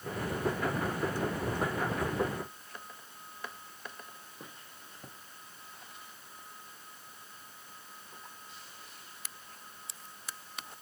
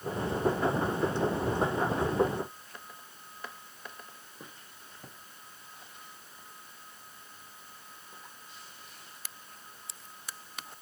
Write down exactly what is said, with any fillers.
(no speech)